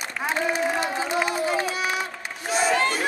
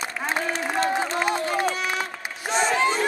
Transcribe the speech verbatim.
Habis